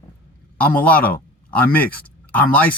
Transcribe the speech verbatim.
I'm mulatto. I'm mixed. I'm light